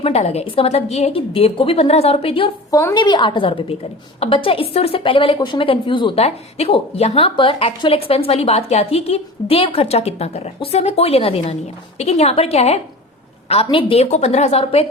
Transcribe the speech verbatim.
अलग है। इसका मतलब ये है कि देव को भी पंद्रह हजार रुपए दिए और फर्म ने भी आठ हजार रुपए पे करे। अब बच्चा इससे और इससे पहले वाले क्वेश्चन में कंफ्यूज होता है। देखो यहां पर एक्चुअल एक्सपेंस वाली बात क्या थी कि देव खर्चा कितना कर रहा है, उससे हमें कोई लेना देना नहीं है। लेकिन यहां पर क्या है, आपने देव को पंद्रह हजार रुपए